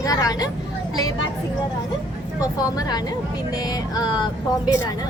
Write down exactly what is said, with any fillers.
സിംഗറാണ്, play back സിംഗറാണ്, പെർഫോമറാണ്, പിന്നെ ബോംബെയിലാണ്